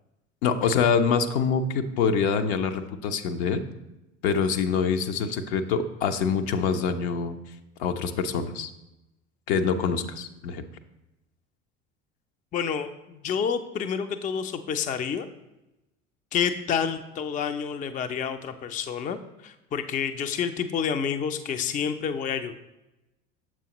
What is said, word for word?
No, o sea, más como que podría dañar la reputación de él, pero si no dices el secreto, hace mucho más daño a otras personas que no conozcas, por ejemplo. Bueno, yo primero que todo sopesaría qué tanto daño le daría a otra persona, porque yo soy el tipo de amigos que siempre voy a ayudar.